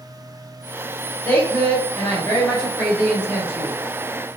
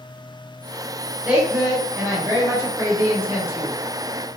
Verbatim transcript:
They could, and I'm very much afraid they intend to.